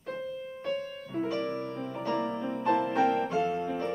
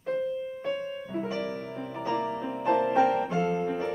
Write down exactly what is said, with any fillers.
(no speech)